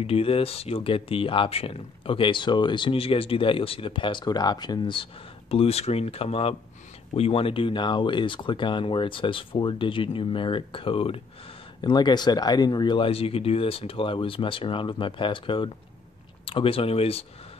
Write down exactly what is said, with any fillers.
you do this, you'll get the option. Okay, so as soon as you guys do that, you'll see the passcode options blue screen come up. What you want to do now is click on where it says four digit numeric code. And like I said, I didn't realize you could do this until I was messing around with my passcode. Okay, so anyways,